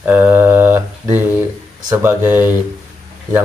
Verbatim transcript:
eh, di sebagai yang